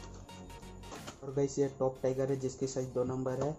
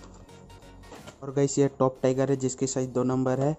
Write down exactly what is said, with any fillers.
और गाइस ये top tiger है जिसकी साइज दो नंबर है।